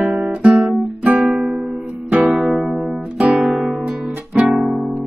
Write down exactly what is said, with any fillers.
(no speech)